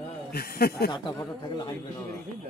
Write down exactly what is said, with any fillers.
চারটা ফটো থাকলে হাইবে না।